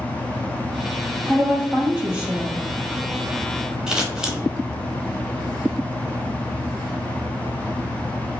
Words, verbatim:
How do I find you, Cheryl?